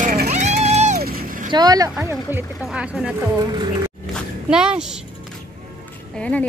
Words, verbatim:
Cholo. Ay, ang kulit itong aso na to. Nash! Ayan na,